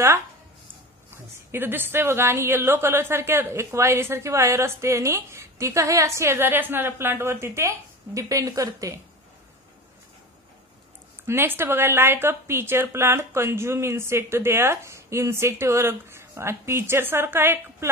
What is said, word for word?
इथं दिसतंय बघा. आणि येलो कलर सारख्या एक वायरी सारखी वायर असते आणि ती काही शेजारी असणाऱ्या प्लांट वरती ते डिपेंड करते. नेक्स्ट बघा, like a pitcher plant consume insect there insect work. Pitcher सारखा एक